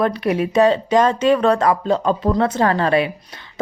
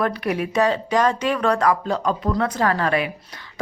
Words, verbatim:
व्रत केली त्या त्या ते व्रत आपलं अपूर्णच राहणार आहे.